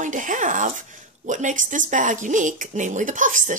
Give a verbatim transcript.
going to have what makes this bag unique, namely the puff stitch.